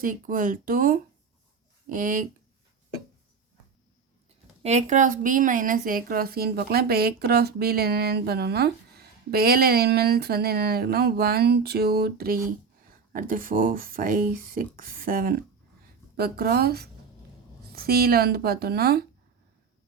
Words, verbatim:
equal to a a cross b minus a cross c ன்னு பார்க்கலாம். இப்போ a cross b ல என்னென்னு பண்ணோம்னா இப்போ a ல எலிமெண்ட்ஸ் வந்து என்ன இருக்குன்னா ஒன் டூ த்ரீ அடுத்து ஃபோர் ஃபைவ் சிக்ஸ் செவன். இப்போ cross c ல வந்து பார்த்தோம்னா